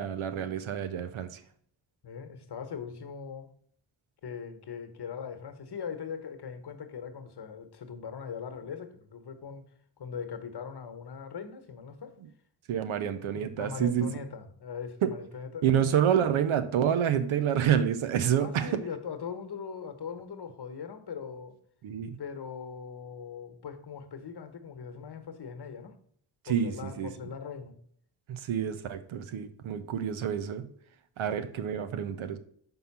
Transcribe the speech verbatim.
a la realeza de allá de Francia. Eh, Estaba segurísimo que, que, que era la de Francia. Sí, ahorita ya ca- caí en cuenta que era cuando se, se tumbaron allá la realeza, que creo que fue con, cuando decapitaron a una reina, si mal no estoy. Sí, a María A Antonieta, María sí, sí, sí. Antonieta. A esa María Antonieta. Y no solo a la reina, a toda la gente de la realeza, eso. Ah, sí, y a, to- a todo el mundo lo, a todo el mundo lo jodieron, pero, Sí, pero, pues como específicamente como que se hace más énfasis en ella, ¿no? Por sí, ser sí, la, sí, por ser la sí. reina. Sí, exacto, sí, muy curioso eso. A ver, ¿qué me va a preguntar?